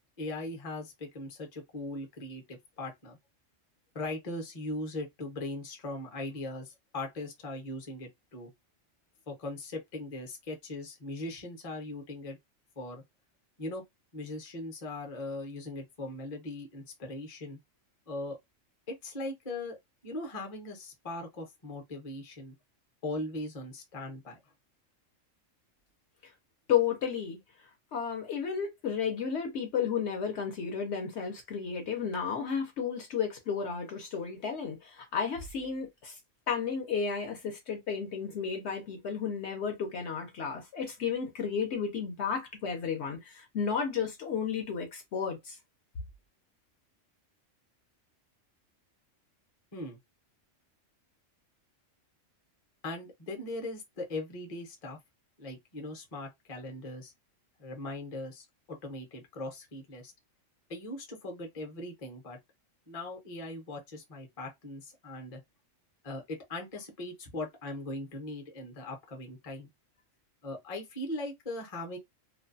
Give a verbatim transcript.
A I has become such a cool creative partner. Writers use it to brainstorm ideas, artists are using it to for concepting their sketches, musicians are using it for you know musicians are uh, using it for melody inspiration. uh, it's like uh, you know having a spark of motivation always on standby. Totally. Um, even regular people who never considered themselves creative now have tools to explore art or storytelling. I have seen stunning A I assisted paintings made by people who never took an art class. It's giving creativity back to everyone, not just only to experts. Hmm. And then there is the everyday stuff like you know smart calendars, reminders, automated grocery list. I used to forget everything, but now A I watches my patterns and uh, it anticipates what I'm going to need in the upcoming time. Uh, I feel like uh, having